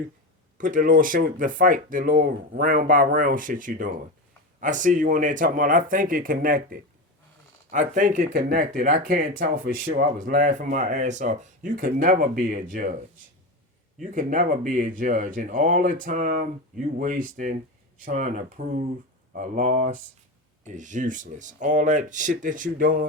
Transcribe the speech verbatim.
put the little show, the fight, the little round by round shit you doing. I see you on there talking about, I think it connected. I think it connected. I can't tell for sure. I was laughing my ass off. You could never be a judge. You could never be a judge. And all the time you wasting trying to prove a loss is useless. All that shit that you doing.